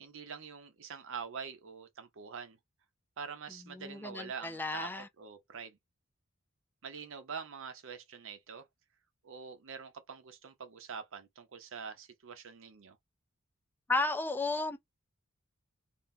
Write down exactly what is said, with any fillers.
hindi lang yung isang away o tampuhan, para mas Hmm, madaling gano'n mawala ang pala. takot o pride. Malinaw ba ang mga suhestiyon na ito? O meron ka pang gustong pag-usapan tungkol sa sitwasyon ninyo? Ah, oo.